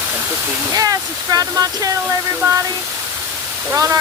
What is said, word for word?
Yeah, subscribe to my channel, everybody. We're on our